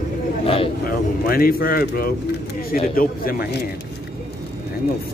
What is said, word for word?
Oh, money for her, bro. You see the dope is in my hand. I ain't no